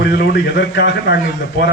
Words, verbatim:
புரிதலோடு எதற்காக நாங்கள் இந்த போராட்டம்